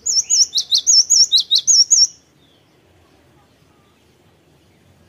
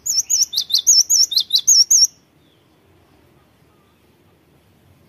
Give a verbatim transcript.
(no speech)